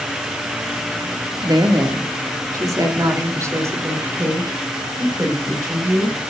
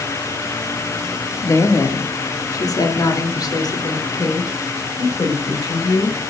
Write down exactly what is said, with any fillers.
There, there, she said, nodding persuasively at the pig. I'm pretty good for you.